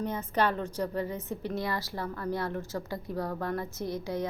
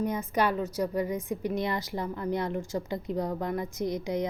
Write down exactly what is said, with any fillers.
আমি আজকে আলুর চপের রেসিপি নিয়ে আসলাম। আমি আলুর চপটা কিভাবে বানাচ্ছি এটাই